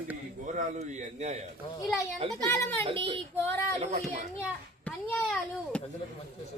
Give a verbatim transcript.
ఈ ఘోరాలు ఈ అన్యాయాలు ఇలా ఎంతకాలం అండి? ఈ ఘోరాలు ఈ అన్యాయాలు